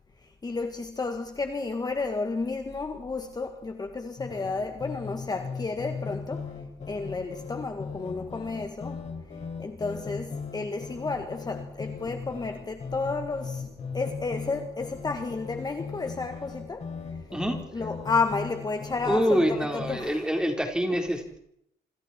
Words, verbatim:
Y lo chistoso es que mi hijo heredó el mismo gusto, yo creo que eso se hereda de, bueno, no se adquiere de pronto en el estómago, como uno come eso. Entonces, él es igual, o sea, él puede comerte todos los, es, ese, ese tajín de México, esa cosita, uh-huh. lo ama y le puede echar a Uy, no, el, el, el tajín es, es